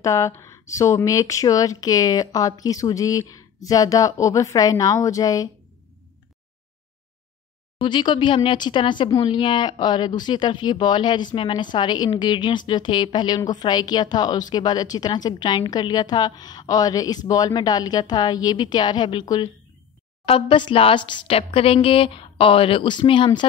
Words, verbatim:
था। So make sure कि आपकी सूजी ज़्यादा ओवर फ्राई ना हो जाए। सूजी को भी हमने अच्छी तरह से भून लिया है और दूसरी तरफ ये बॉल है जिसमें मैंने सारे इंग्रेडिएंट्स जो थे पहले उनको फ्राई किया था और उसके बाद अच्छी तरह से ग्राइंड कर लिया था और इस बॉल में डाल लिया था। ये भी तैयार है बिल्कुल। अब बस लास्ट स्टेप करेंगे और उसमें हम सब